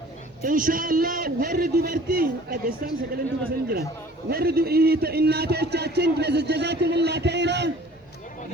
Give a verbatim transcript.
ኢንሻአላህ ወርዱ በርቲ ቀደሳም ሰከለንቱ መስንጅራ ወርዱ ኢሂተ እናቶቻችን ጀዛኩሙላህ ኸይራ